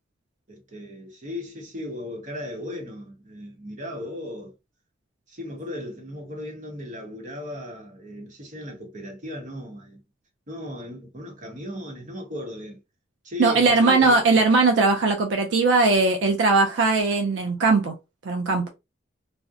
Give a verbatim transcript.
Este, sí, sí, sí, o cara de bueno, eh, mirá vos. Sí, me acuerdo, del- no me acuerdo bien dónde laburaba, eh, no sé si era en la cooperativa, no, eh, no, en- con unos camiones, no me acuerdo bien. No, Che, el pasó hermano, que, el hermano trabaja en la cooperativa, eh, él trabaja en, en un campo, para un campo.